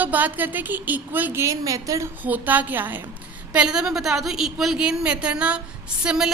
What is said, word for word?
तो बात करते हैं कि इक्वल गेन मेथड होता क्या है। पहले तो मैं बता दूं, इक्वल गेन मेथड ना सिमिलर